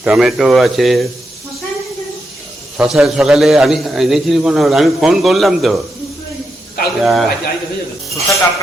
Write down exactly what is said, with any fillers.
Tomato আছে শশা সকালে আনি এনেছি মনে হলো, আমি ফোন করলাম তো।